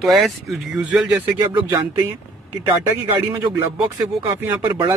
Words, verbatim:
तो as usual जैसे कि आप लोग जानते हैं कि टाटा की गाड़ी में जो ग्लव बॉक्स है वो काफी यहाँ पर बड़ा